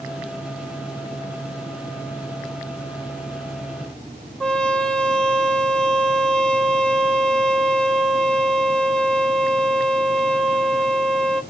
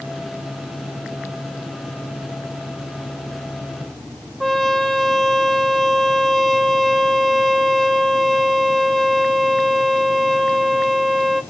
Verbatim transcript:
(no speech)